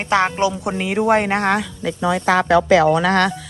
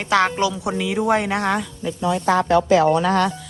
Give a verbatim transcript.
ตากลมคนนี้ด้วยนะคะเด็กน้อยตาแป๋วๆนะคะ